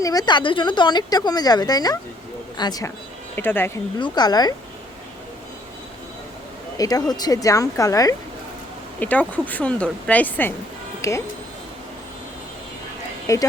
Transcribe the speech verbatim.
নেবে তাদের জন্য তো অনেকটা কমে যাবে, তাই না? আচ্ছা, এটা দেখেন ব্লু কালার, এটা হচ্ছে জাম কালার, এটাও খুব সুন্দর, প্রাইস সেম। ওকে, এটা